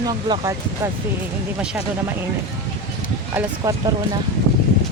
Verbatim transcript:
Maglakad kasi hindi masyado na mainit. Alas kwatro na.